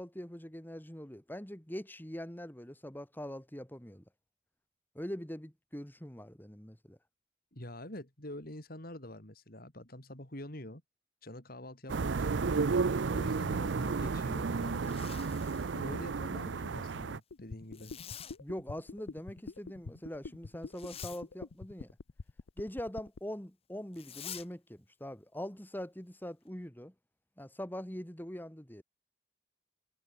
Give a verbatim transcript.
kahvaltı yapacak enerjin oluyor. Bence geç yiyenler böyle sabah kahvaltı yapamıyorlar. Öyle bir de bir görüşüm var benim mesela. Ya evet, bir de öyle insanlar da var mesela abi. Adam sabah uyanıyor. Canı kahvaltı yapmak istemiyor. Geç yiyor. Öyle yapanlar da var aslında, dediğin gibi. Yok aslında demek istediğim mesela şimdi sen sabah kahvaltı yapmadın ya. Gece adam on on bir gibi yemek yemişti abi. altı saat yedi saat uyudu. Yani sabah yedide uyandı diye.